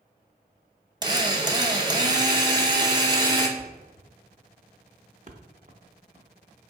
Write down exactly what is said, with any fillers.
(no speech)